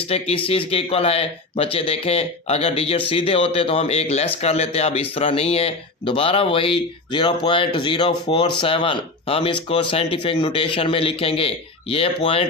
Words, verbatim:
Mistake किस चीज़ के equal है बच्चे देखें, अगर डिजिट सीधे होते तो हम एक लेस कर लेते, अब इस तरह नहीं है। दोबारा वही zero point zero four seven हम इसको साइंटिफिक नोटेशन में लिखेंगे, ये पॉइंट